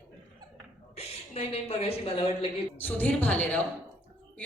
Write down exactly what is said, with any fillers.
नाही नाही मगाशी मला वाटलं की सुधीर भालेराव